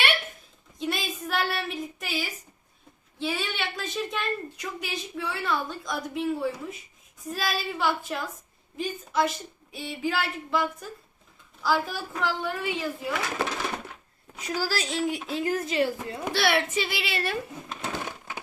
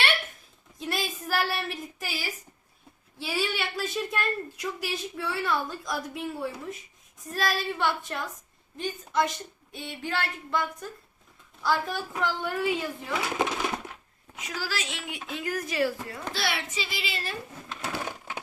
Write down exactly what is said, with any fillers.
Yine sizlerle birlikteyiz. Yeni yıl yaklaşırken çok değişik bir oyun aldık. Adı Bingo'ymuş. Sizlerle bir bakacağız. Biz açtık, e, birazcık baktık. Arkada kuralları yazıyor. Şurada da İng İngilizce yazıyor. Dur çevirelim.